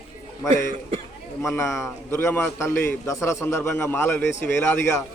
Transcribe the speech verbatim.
మరి మన దుర్గమ్మ తల్లి దసరా సందర్భంగా మాల వేసి వేలాదిగా